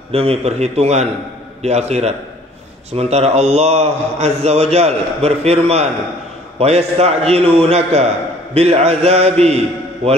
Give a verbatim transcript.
demi perhitungan di akhirat. Sementara Allah Azza wa Jalla berfirman, wa yasta'jilunaka bil azabi